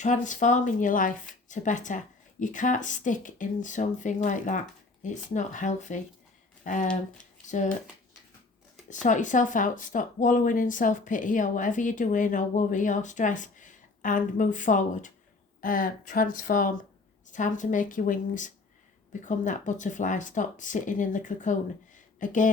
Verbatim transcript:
transforming your life to better. You can't stick in something like that. It's not healthy. Um, so sort yourself out. Stop wallowing in self-pity or whatever you're doing, or worry or stress, and move forward. Uh, transform. It's time to make your wings become that butterfly. Stop sitting in the cocoon. Again,